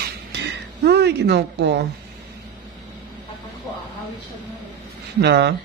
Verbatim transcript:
Ay, ginoo ko. Na?